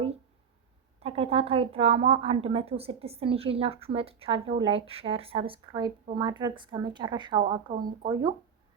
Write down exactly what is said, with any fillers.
ተከታታይ ድራማ አንድ መቶ ስድስትን ይዤላችሁ መጥቻለሁ። ላይክ፣ ሼር፣ ሰብስክራይብ በማድረግ እስከ መጨረሻው አብረውን ይቆዩ።